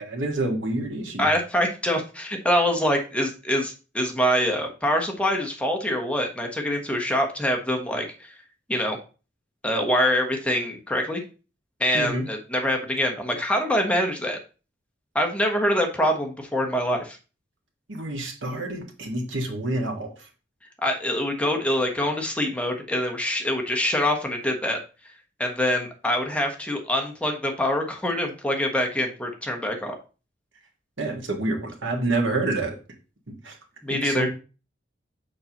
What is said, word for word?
That is a weird issue. I I don't and I was like, "Is is is my, uh, power supply just faulty or what?" And I took it into a shop to have them, like, you know, uh, wire everything correctly, and Mhm. it never happened again. I'm like, "How did I manage that? I've never heard of that problem before in my life." You restarted and it just went off. I it would go it would, like, go into sleep mode, and it would sh it would just shut off when it did that, and then I would have to unplug the power cord and plug it back in for it to turn back on. Yeah, it's a weird one. I've never heard of that. Me neither. So